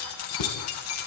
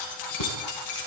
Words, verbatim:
(no speech)